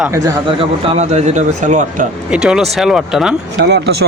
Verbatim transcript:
এই যে হাতার কাপড়টা আলাদা, যেটা হবে সালোয়ারটা, এটা হলো সালোয়ারটা না, সালোয়ারটা